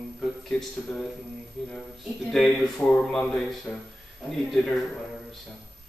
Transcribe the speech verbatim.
put kids to bed, and you know it's eat the dinner. Day before Monday, so and eat dinner, whatever. So